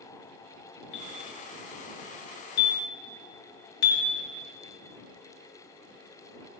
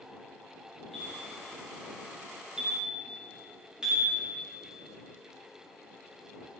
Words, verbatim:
(no speech)